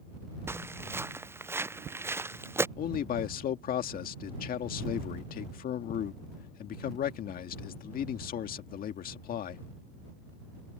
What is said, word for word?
Only by a slow process did chattel slavery take firm root and become recognized as the leading source of the labor supply.